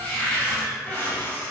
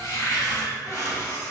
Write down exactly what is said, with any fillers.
(no speech)